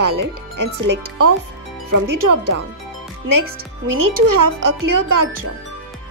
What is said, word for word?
palette and select Off from the drop-down. Next, we need to have a clear backdrop.